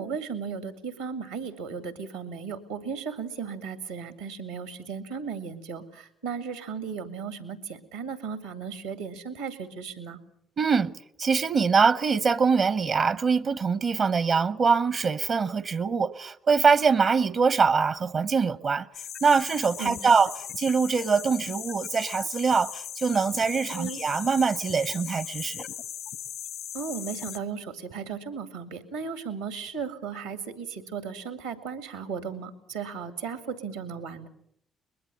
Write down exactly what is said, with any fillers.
为什么有的地方蚂蚁多，有的地方没有？我平时很喜欢大自然，但是没有时间专门研究。那日常里有没有什么简单的方法能学点生态学知识呢？嗯，其实你呢，可以在公园里啊，注意不同地方的阳光、水分和植物，会发现蚂蚁多少啊和环境有关。那顺手拍照嗯，记录这个动植物，再查资料，就能在日常里啊慢慢积累生态知识。哦，我没想到用手机拍照这么方便。那有什么适合孩子一起做的生态观察活动吗？最好家附近就能玩的。